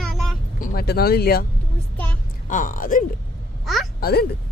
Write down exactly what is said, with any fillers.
മറ്റന്നാളില്ല. ആ അതുണ്ട് അതുണ്ട്